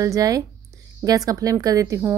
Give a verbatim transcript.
जल जाए। गैस का फ्लेम कर देती हूँ